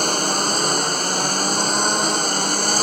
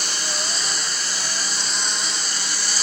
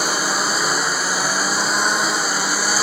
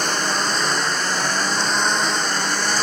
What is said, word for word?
(no speech)